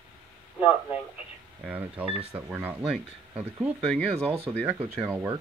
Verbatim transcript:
Not linked. And it tells us that we're not linked. Now the cool thing is also the echo channel works.